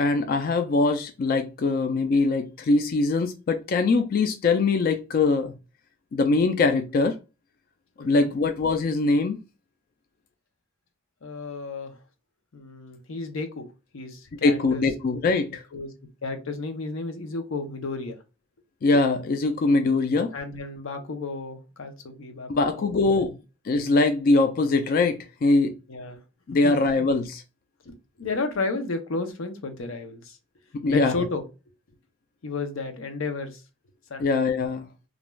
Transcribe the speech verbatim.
and I have watched like uh, maybe like three seasons. But can you please tell me like uh, the main character, like what was his name? Uh, mm, he's Deku. His Deku, character's Deku, right? Deku is his character's name. His name is Izuku Midoriya. Yeah, Izuku Midoriya. And then Bakugo Katsuki. Bakugo. Bakugo is like the opposite, right? He Yeah. They are rivals. They're not rivals, they're close friends, but they're rivals. Then Yeah, Shoto. He was that Endeavor's son. yeah, yeah.